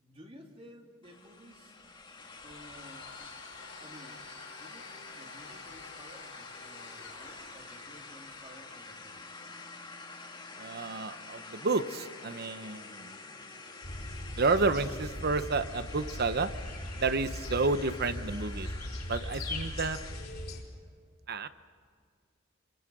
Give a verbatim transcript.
Do you think the movies, uh, I mean, do you think the movies are inspired of the, uh, the books or the books are inspired of the movies? Uh, of the books. I mean, The Lord of the Rings is first a, a book saga that is so different than the movies. But I think that uh,